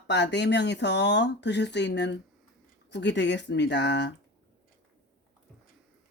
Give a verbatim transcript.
아빠 네 명이서 드실 수 있는 국이 되겠습니다.